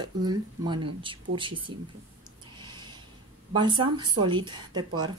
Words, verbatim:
îl mănânci, pur și simplu. Balsam solid de păr.